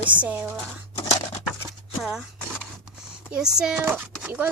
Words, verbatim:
sale 啦，係啦，要 sell。如果